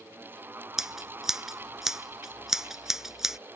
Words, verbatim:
(no speech)